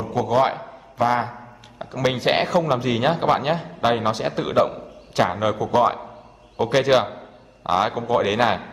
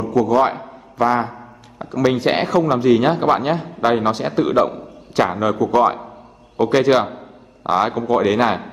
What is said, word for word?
cuộc gọi và mình sẽ không làm gì nhé các bạn nhé. Đây nó sẽ tự động trả lời cuộc gọi. Ok chưa? Đấy, công gọi đến này.